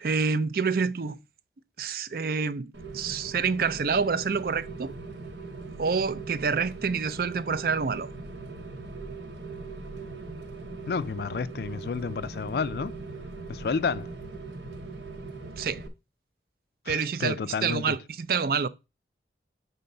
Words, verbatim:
Eh, ¿qué prefieres tú? Eh, ¿ser encarcelado por hacer lo correcto o que te arresten y te suelten por hacer algo malo? No, que me arresten y me suelten por hacer algo malo, ¿no? ¿Me sueltan? Sí. Pero hiciste, sí, algo, hiciste algo malo. Hiciste algo malo.